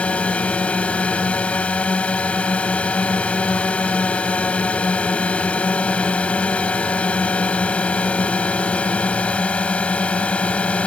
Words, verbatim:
(no speech)